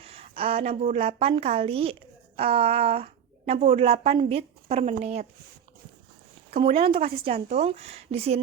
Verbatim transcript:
uh, enam puluh delapan kali uh, enam puluh delapan beat per menit. Kemudian untuk kasis jantung di sini